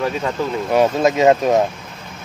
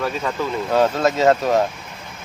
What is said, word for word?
Lagi satu nih. Oh, itu lagi satu ah.